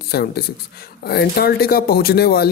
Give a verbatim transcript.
Seventy six. Antarctica पहुंचने वाली